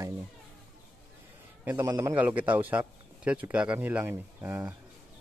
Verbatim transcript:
ini. Ini teman-teman kalau kita usap dia juga akan hilang ini. Nah,